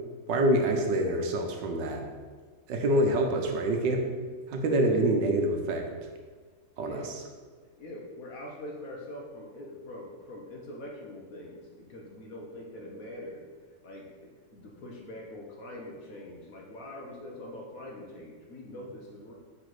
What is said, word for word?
Why are we isolating ourselves from that? That can only help us, right? It can't, how could that have any negative effect on us? Yeah, we're isolating ourselves from, from, from intellectual things because we don't think that it matters. Like the pushback on climate change. Like, why are we still talking about climate change? We know this is